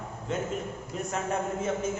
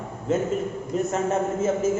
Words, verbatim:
When will this and will be applicable?